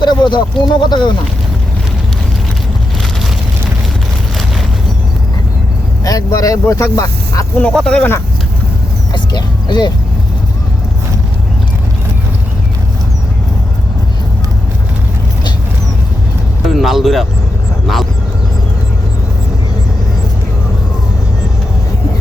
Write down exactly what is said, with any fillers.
করে বলে দাও, কোনো কথা কেউ না। একবারে বসে থাকবা আর কোনো কথা কেবে না আজকে। এই যে নাল ধরে নাল